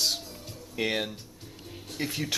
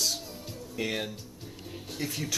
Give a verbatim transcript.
And if you